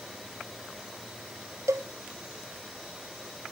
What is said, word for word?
(no speech)